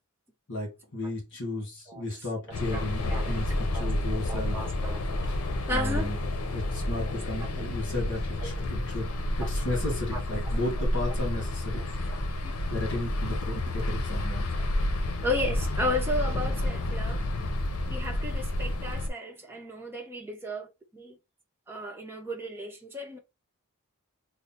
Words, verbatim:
Like we choose, we stop caring, it means we choose yourself. Uh-huh. And it's not become, you said that it, sh- it should, it's necessary, like both the parts are necessary. Letting the protect someone. Oh, yes. Also, about self love, we have to respect ourselves and know that we deserve to be uh, in a good relationship.